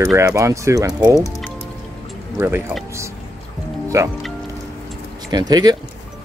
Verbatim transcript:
to grab onto and hold really helps. So, just gonna take it,